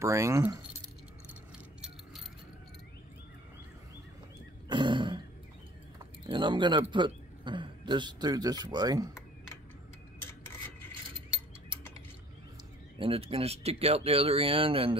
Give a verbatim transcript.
spring. And I'm going to put this through this way. And it's going to stick out the other end, and